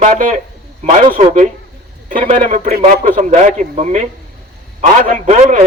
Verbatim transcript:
पहले मायूस हो गई। फिर मैंने अपनी माँ को समझाया कि मम्मी आज हम बोल रहे